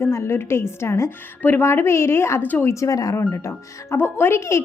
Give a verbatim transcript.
നല്ലൊരു ടേസ്റ്റാണ്. അപ്പോൾ ഒരുപാട് പേര് അത് ചോദിച്ച് വരാറുണ്ട് കേട്ടോ. അപ്പോൾ ഒരു കേക്ക്